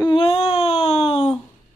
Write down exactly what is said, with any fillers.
Wow.